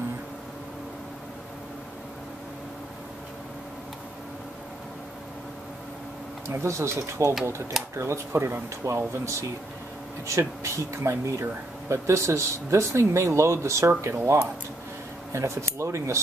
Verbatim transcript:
Now this is a twelve volt adapter. Let's put it on twelve and see. It should peak my meter. But this is this thing may load the circuit a lot. And if it's loading the